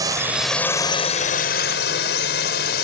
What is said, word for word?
(no speech)